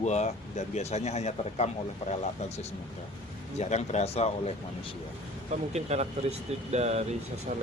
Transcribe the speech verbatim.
Gua dan biasanya hanya terekam oleh peralatan seismograf, jarang terasa oleh manusia. Apa mungkin karakteristik dari sesar